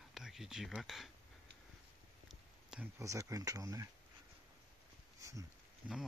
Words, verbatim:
Taki dziwak. Tempo zakończony. Hmm. No